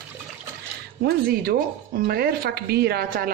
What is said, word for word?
ونزيدوا مغرفه كبيره تاع